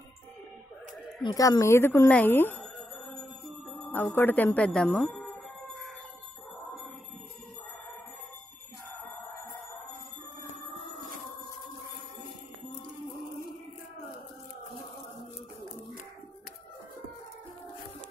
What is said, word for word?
ఇంకా మీదకున్నాయి, అవి కూడా తెంపేద్దాము.